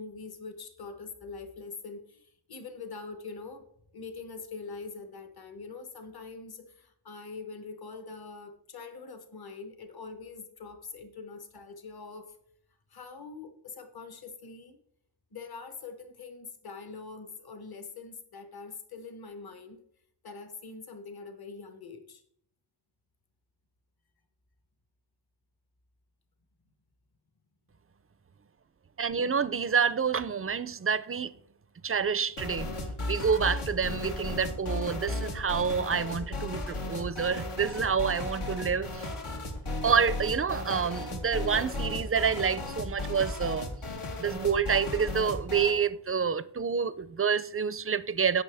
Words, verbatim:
movies which taught us the life lesson, even without, you know, making us realize at that time. You know, sometimes I, when recall the childhood of mine, it always drops into nostalgia of how subconsciously there are certain things, dialogues, or lessons that are still in my mind that I've seen something at a very young age. And you know, these are those moments that we cherish today. We go back to them, we think that, oh, this is how I wanted to propose, or this is how I want to live. Or, you know, um, the one series that I liked so much was uh, this Bold Type, because the way the two girls used to live together